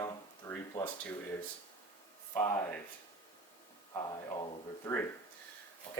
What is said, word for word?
Well, three plus two is five pi all over three. Okay.